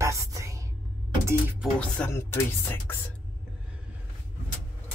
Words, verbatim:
S T D four seven three six.